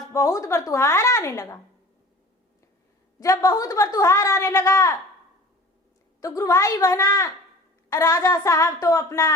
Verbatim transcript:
बहुत बार त्योहार आने लगा। जब बहुत बार त्योहार आने लगा तो गुरु भाई बहना राजा साहब तो अपना